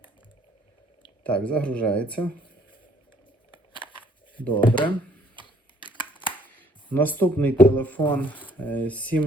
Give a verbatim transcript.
Так, загружається. Добре. Наступний телефон сім